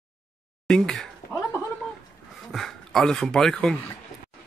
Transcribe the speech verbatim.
Ding. Allemaal, allemaal. Alle vom Balkon.